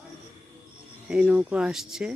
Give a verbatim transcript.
এই নৌকো আসছে।